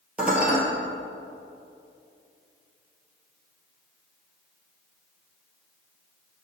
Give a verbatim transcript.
(no speech)